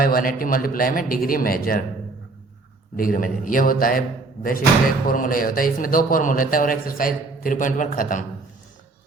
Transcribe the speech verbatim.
One eighty multiply में degree major, degree major ये होता है बेसिक एक फॉर्मूला ये होता है। इसमें दो फॉर्मूला होता है और एक्सरसाइज थ्री पॉइंट वन खत्म।